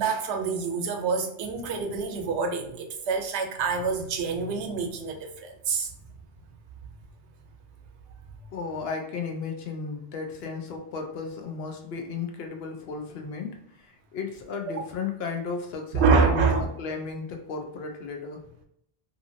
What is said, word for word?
Feedback from the user was incredibly rewarding. It felt like I was genuinely making a difference. Oh, I can imagine that sense of purpose must be incredible fulfillment. It's a different kind of success than uh, climbing the corporate ladder.